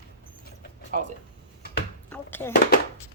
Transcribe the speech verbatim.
Pause it. Okay.